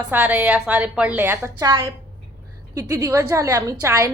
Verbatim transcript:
सारे या सारे पडले. आता चाय किती दिवस झाले आम्ही चाय